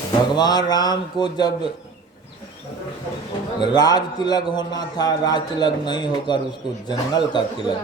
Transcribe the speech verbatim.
भगवान राम को जब राज तिलक होना था, राज तिलक नहीं होकर उसको जंगल का तिलक